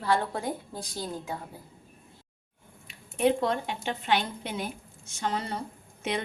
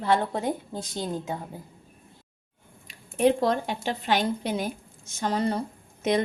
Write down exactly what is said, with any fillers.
ভালো করে মিশিয়ে নিতে হবে। এরপর একটা ফ্রাইং প্যানে সামান্য তেল